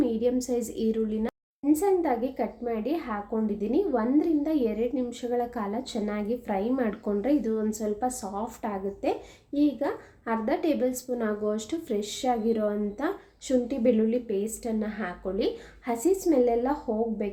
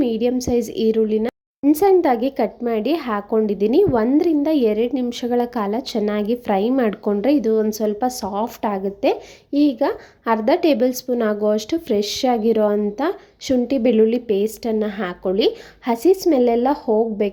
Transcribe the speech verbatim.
Medium size ಈರುಳ್ಳಿನ ಸಣ್ಣ ಸಣ್ಣದಾಗಿ ಕಟ್ ಮಾಡಿ ಹಾಕ್ಕೊಂಡಿದ್ದೀನಿ. ಒಂದರಿಂದ ಎರಡು ನಿಮಿಷಗಳ ಕಾಲ ಚೆನ್ನಾಗಿ ಫ್ರೈ ಮಾಡಿಕೊಂಡ್ರೆ ಇದು ಒಂದು ಸ್ವಲ್ಪ ಸಾಫ್ಟ್ ಆಗುತ್ತೆ. ಈಗ ಅರ್ಧ ಟೇಬಲ್ ಸ್ಪೂನ್ ಆಗುವಷ್ಟು ಫ್ರೆಶ್ ಆಗಿರೋ ಅಂಥ ಶುಂಠಿ ಬೆಳ್ಳುಳ್ಳಿ ಪೇಸ್ಟನ್ನು ಹಾಕ್ಕೊಳ್ಳಿ. ಹಸಿ ಸ್ಮೆಲ್ಲೆಲ್ಲ ಹೋಗಬೇಕು.